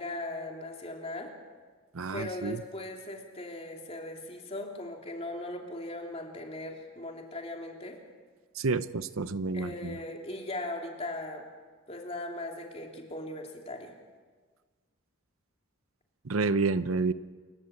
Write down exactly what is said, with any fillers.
nacional, Ay, pero sí. después este, se deshizo, como que no, no lo pudieron mantener monetariamente. Sí, es costoso, me imagino. Eh, y ya ahorita, pues nada más de que equipo universitario. Re bien, re bien.